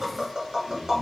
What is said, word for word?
(no speech)